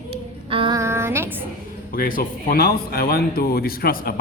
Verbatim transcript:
Uh, next. Okay, so for now, I want to discuss about